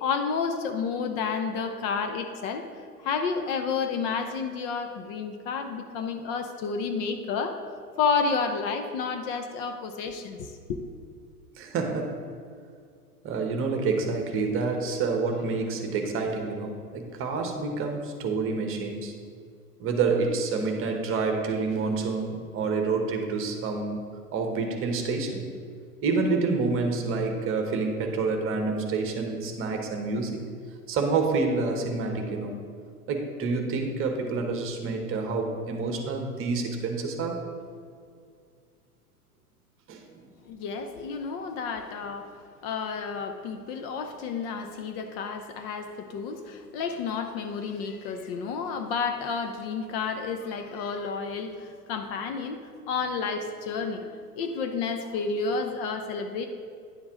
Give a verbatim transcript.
almost more than the car itself. Have you ever imagined your dream car becoming a story maker for your life, not just a possessions? Uh, you know, like exactly. That's uh, what makes it exciting. You know, like cars become story machines. Whether it's a midnight drive during monsoon or a road trip to some offbeat hill station, even little moments like uh, filling petrol at random station with snacks and music somehow feel uh, cinematic. You know, like do you think uh, people underestimate uh, how emotional these experiences are? Yes, you know that uh, uh, people often uh, see the cars as the tools, like not memory makers, you know. uh, But a dream car is like a loyal companion on life's journey. It witness failures, uh, celebrate